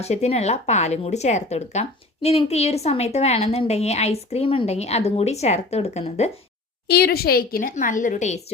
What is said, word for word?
ആവശ്യത്തിനുള്ള പാലും കൂടി ചേർത്ത് കൊടുക്കാം. ഇനി നിങ്ങൾക്ക് ഈ ഒരു സമയത്ത് വേണമെന്നുണ്ടെങ്കിൽ ഐസ്ക്രീം ഉണ്ടെങ്കിൽ അതും കൂടി ചേർത്ത് കൊടുക്കുന്നത് ഈ ഒരു ഷേക്കിന് നല്ലൊരു ടേസ്റ്റ്